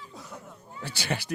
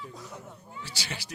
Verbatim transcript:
Cześć.